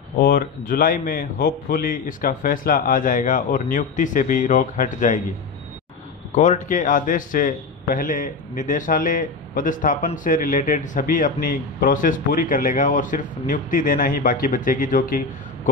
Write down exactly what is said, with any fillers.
और जुलाई में होपफुली इसका फैसला आ जाएगा और नियुक्ति से भी रोक हट जाएगी। कोर्ट के आदेश से पहले निदेशालय पदस्थापन से रिलेटेड सभी अपनी प्रोसेस पूरी कर लेगा और सिर्फ नियुक्ति देना ही बाकी बचेगी, जो कि